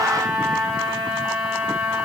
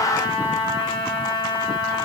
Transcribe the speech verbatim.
(no speech)